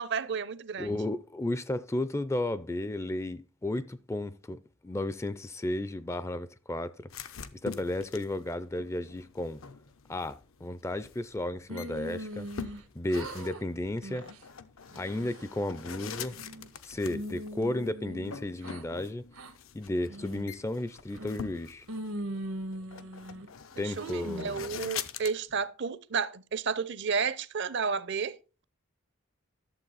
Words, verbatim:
uma vergonha muito grande. O, o Estatuto da O A B, Lei oito ponto novecentos e seis barra noventa e quatro, estabelece que o advogado deve agir com A. Vontade pessoal em cima da ética. B. Independência, ainda que com abuso. C. Decoro, independência e dignidade. E D. Submissão restrita ao juiz. Tempo. Deixa eu ver. É o estatuto, da, estatuto de ética da O A B.